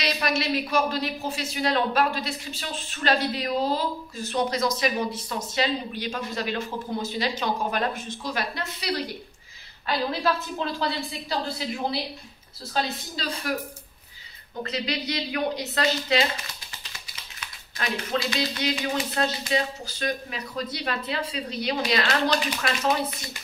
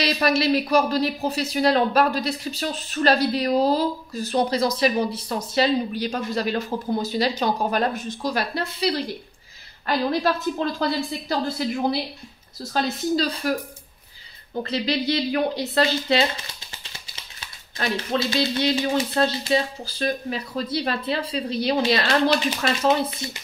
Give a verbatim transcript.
Épingler mes coordonnées professionnelles en barre de description sous la vidéo, que ce soit en présentiel ou en distanciel. N'oubliez pas que vous avez l'offre promotionnelle qui est encore valable jusqu'au vingt-neuf février. Allez, on est parti pour le troisième secteur de cette journée. Ce sera les signes de feu. Donc les béliers, lions et sagittaires. Allez, pour les béliers, lions et sagittaires, pour ce mercredi vingt et un février, on est à un mois du printemps ici.